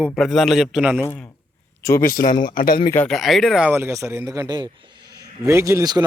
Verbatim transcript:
ప్రతి దాంట్లో చెప్తున్నాను, చూపిస్తున్నాను అంటే అది మీకు ఐడియా రావాలి కదా సార్. ఎందుకంటే వెహికల్ తీసుకున్న